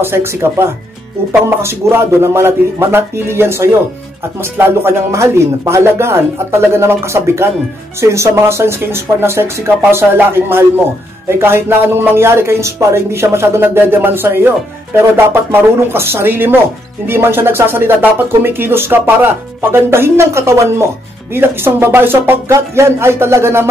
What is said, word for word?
sexy ka pa upang makasigurado na manatili, manatili yan sa'yo at mas lalo kanyang mahalin, pahalagahan at talaga namang kasabikan. Since sa mga signs ka-inspire na sexy ka pa sa lalaking mahal mo, eh kahit na anong mangyari ka-inspire, hindi siya masyado nagdedemand sa iyo. Pero dapat marunong ka sa sarili mo. Hindi man siya nagsasalita, dapat kumikilos ka para pagandahin ng katawan mo bilang isang babae sapagkat yan ay talaga naman